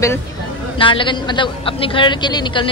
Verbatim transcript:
bill Naharlagun मतलब अपने घर के लिए निकलने